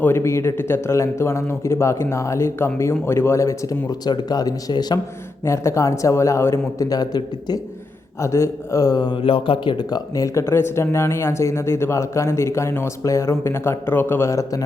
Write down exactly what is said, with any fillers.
ഒരു ബീഡ് ഇട്ടിട്ട് എത്ര ലെങ്ത്ത് വേണം നോക്കിയിട്ട് ബാക്കി നാല് കമ്പിയും ഒരുപോലെ വെച്ചിട്ട് മുറിച്ചെടുക്കുക. അതിനുശേഷം നേരത്തെ കാണിച്ച പോലെ ആ ഒരു മുത്തിൻ്റെ അകത്ത് ഇട്ടിട്ട് അത് ലോക്കാക്കി എടുക്കുക. നെയിൽ കട്ടർ വെച്ചിട്ട് തന്നെയാണ് ഞാൻ ചെയ്യുന്നത്. ഇത് വളക്കാനും തിരിക്കാനും നോസ് പ്ലെയറും പിന്നെ കട്ടറും ഒക്കെ വേറെ തന്നെ